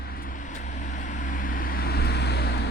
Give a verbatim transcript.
(no speech)